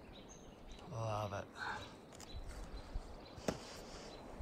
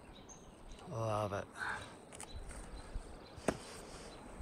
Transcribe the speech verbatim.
Love it.